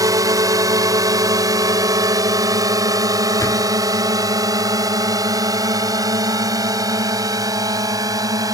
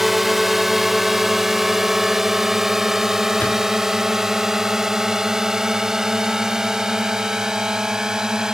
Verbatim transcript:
(no speech)